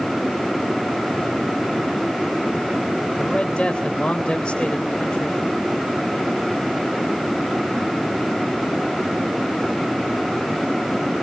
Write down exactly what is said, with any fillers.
The Red Death had long devastated the country.